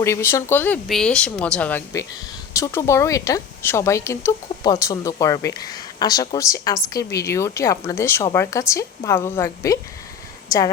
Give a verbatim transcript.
পরিবেশন করলে বেশ মজা লাগবে। ছোট বড় এটা সবাই কিন্তু খুব পছন্দ করবে। আশা করছি আজকের ভিডিওটি আপনাদের সবার কাছে ভালো লাগবে। যারা